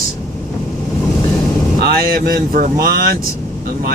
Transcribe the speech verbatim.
I am in Vermont. My